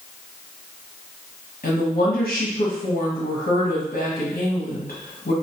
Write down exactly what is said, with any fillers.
And the wonders she performed were heard of back in England,